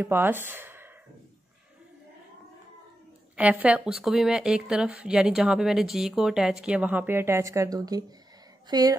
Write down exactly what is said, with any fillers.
पास F है उसको भी मैं एक तरफ यानी जहाँ पे मैंने जी को अटैच किया वहाँ पे अटैच कर दूँगी। फिर